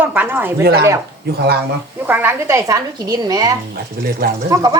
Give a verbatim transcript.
ความฝันเท่าไหร่เป็นไปแล้วอยู่ข้างล่างมั้งอยู่ข้างล่างอยู่ใต้ศาลอยู่ขี้ดินแม่อาจจะเป็นเลขล่างเลยเขาก็ว่า